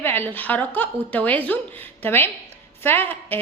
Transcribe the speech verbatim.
للحركه والتوازن. تمام. ف